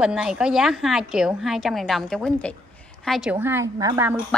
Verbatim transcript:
Bình này có giá hai triệu hai trăm ngàn đồng cho quý anh chị. hai triệu hai, mã ba mươi ba.